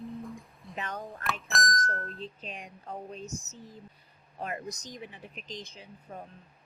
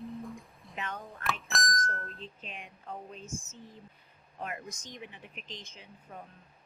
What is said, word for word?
bell icon so you can always see or receive a notification from